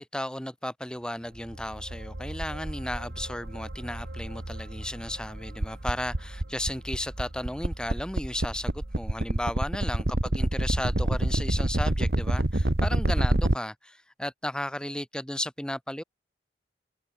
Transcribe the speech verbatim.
Kita o nagpapaliwanag yung tao sa'yo, kailangan ina-absorb mo at ina-apply mo talaga yung sinasabi, 'di ba? Para just in case sa tatanungin ka, alam mo yung sasagot mo. Halimbawa na lang, kapag interesado ka rin sa isang subject, 'di ba? Parang ganado ka at nakaka-relate ka dun sa pinapaliwanag